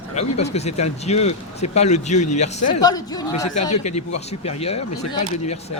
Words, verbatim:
Ah oui, parce que c'est un Dieu, c'est pas le Dieu universel, c'est pas le Dieu universel. Mais c'est un Dieu qui a des pouvoirs supérieurs, mais c'est pas le Dieu universel.